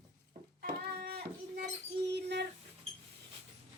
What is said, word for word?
Ah, inner, inner.